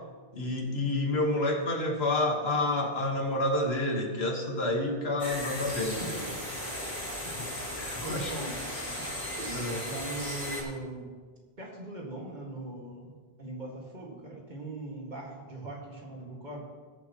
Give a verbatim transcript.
E, e meu moleque vai levar a, a namorada dele, que essa daí, cara, vai pra sempre. Poxa, É. lá no... perto do Leblon, né, no... ali em Botafogo, cara, tem um bar de rock chamado Bukov.